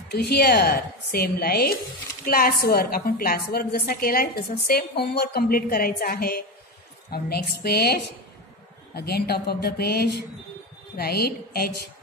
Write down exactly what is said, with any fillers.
to here. Same like classwork. आपण classwork जसा केलाय तसा same homework complete करायचा आहे. Now next page. Again top of the page. Write H